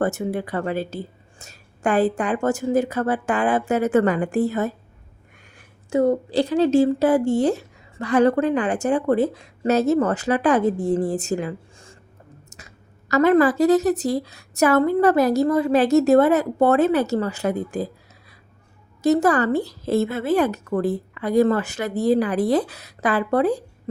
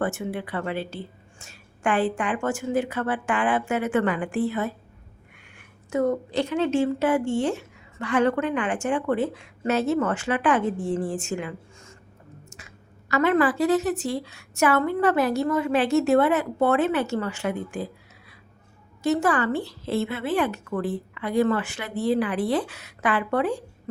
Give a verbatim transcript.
পছন্দের খাবার এটি, তাই তার পছন্দের খাবার তার আবদারে তো বানাতেই হয়। তো এখানে ডিমটা দিয়ে ভালো করে নাড়াচাড়া করে ম্যাগি মশলাটা আগে দিয়ে নিয়েছিলাম। আমার মাকে দেখেছি চাউমিন বা ম্যাগি ম্যাগি দেওয়ার পরে ম্যাগি মশলা দিতে, কিন্তু আমি এইভাবেই আগে করি, আগে মশলা দিয়ে নাড়িয়ে তারপরে